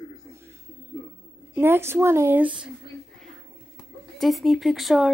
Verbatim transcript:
Next one is Disney Pixar